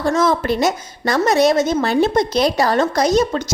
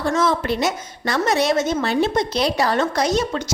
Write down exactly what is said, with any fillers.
அப்படின்னு நம்ம ரேவதி மன்னிப்பு கேட்டாலும் கையை பிடிச்சி